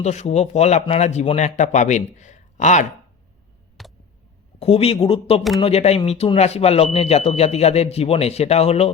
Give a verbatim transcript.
শুভ ফল আপনারা জীবনে একটা পাবেন। আর খুবই গুরুত্বপূর্ণ যেটা মিথুন রাশি বা লগ্নের জাতক জাতিকাদের জীবনে, সেটা হলো